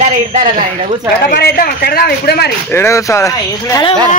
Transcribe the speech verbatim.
ఇప్పుడే మరి